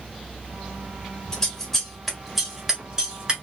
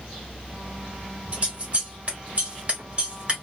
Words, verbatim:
(no speech)